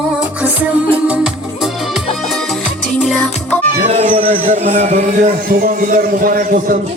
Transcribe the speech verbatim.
Yana bir arkadaşlar, mana birinchi To'g'on kunlar muborak bo'lsin.